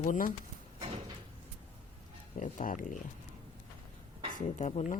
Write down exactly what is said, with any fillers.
बुना, उतार लिया सीधा बुना।